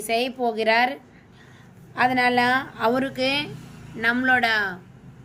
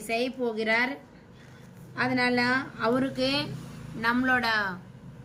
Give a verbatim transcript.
செய்ய போகிறார். அதனால அவருக்கு நம்மளோட